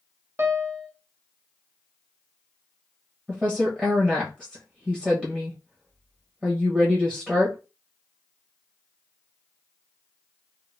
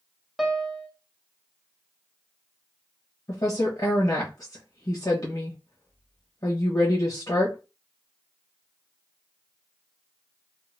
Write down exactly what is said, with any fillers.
"Professor Aronnax," he said to me, "are you ready to start?"